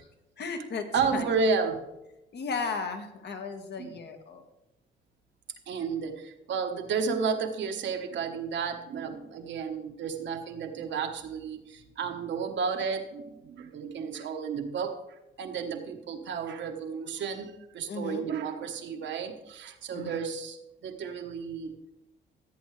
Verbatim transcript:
That's Oh, for right. real. Yeah, I was a year old. And well, th- there's a lot of hearsay regarding that, but um, again, there's nothing that we've actually um, know about it. But again, it's all in the book. And then the People Power Revolution, restoring Mm-hmm. democracy, right? So there's literally